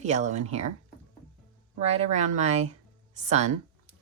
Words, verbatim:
yellow in here, right around my sun.